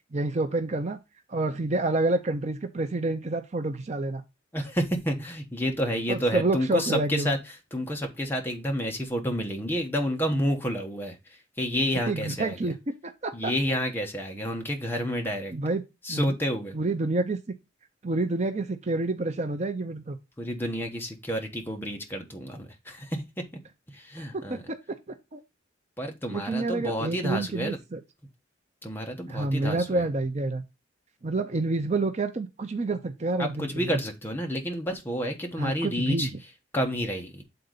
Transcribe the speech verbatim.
यहीं से ओपन करना और सीधे अलग-अलग कंट्रीज़ के प्रेसिडेंट के साथ फ़ोटो खिंचा लेना। ये तो है, ये और तो है। सब लोग तुमको शॉक हो सबके जाएँगे। साथ तुमको सबके साथ एकदम ऐसी फ़ोटो मिलेंगी, एकदम उनका मुँह खुला हुआ है कि ये यहाँ कैसे आ गया? एग्ज़ैक्टली। ये यहाँ कैसे आ गया? उनके घर में डायरेक्ट, भाई पू सोते हुए। पूरी दुनिया की सिक पूरी दुनिया की सिक्योरिटी परेशान हो जाएगी फिर तो। पूरी दुनिया की सिक्योरिटी को ब्रीच कर दूंगा मैं। हाँ, पर लेकिन तुम्हारा यार तो अगर बहुत ही एक था दिन के लिए स्क्वायर। सच तुम्हारा तो हाँ, बहुत ही था मेरा तो यार स्क्वायर। डाई गया। मतलब इनविजिबल होके यार तुम कुछ भी कर सकते हो यार अब अब कुछ भी जिंदगी कर में। सकते हो ना, लेकिन बस वो है कि हाँ, तुम्हारी कुछ भी। रीच कम ही रहेगी।